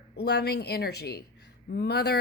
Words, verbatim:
loving energy, mother